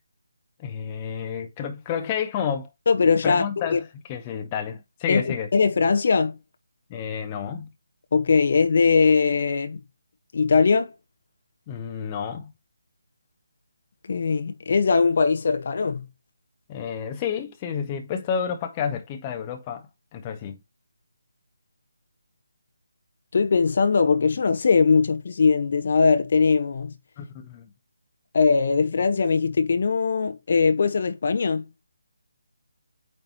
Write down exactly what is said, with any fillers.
Eh, creo, creo que hay como No, pero ya, preguntas que sí, dale, ¿es, sigue, es sigue. de Francia? Eh, no, Ok, ¿es de Italia? mm, no, Ok, ¿es de algún país cercano? Eh, sí, sí, sí, sí, pues toda Europa queda cerquita de Europa, entonces sí. Estoy pensando, porque yo no sé muchos presidentes. A ver, tenemos. Ujú. eh, de Francia me dijiste que no. Eh, ¿puede ser de España?